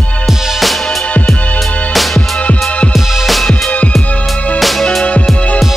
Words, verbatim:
(no speech)